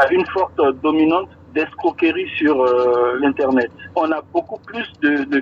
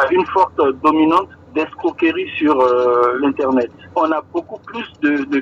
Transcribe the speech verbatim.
a une forte dominante d'escroquerie sur euh, l'Internet. On a beaucoup plus de, de